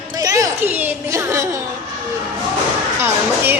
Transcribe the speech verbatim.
ไม่ได้กินค่ะอ่าเมื่อกี้